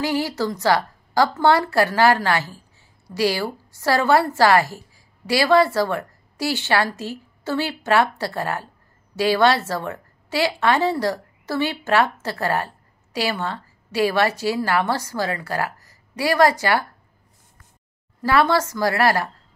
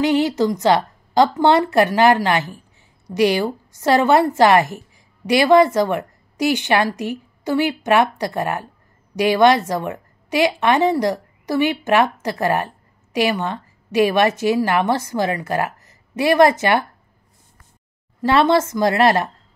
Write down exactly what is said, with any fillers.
कोणीही तुमचा अपमान करणार नाही. देव सर्वांचा आहे. देवाजवळ ती शांती तुम्ही प्राप्त कराल. देवाजवळ ते आनंद तुम्ही प्राप्त कराल. तेव्हा देवाचे नामस्मरण करा. देवाच्या नामस्मरणाला